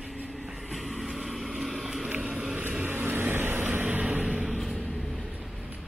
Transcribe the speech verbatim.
(no speech)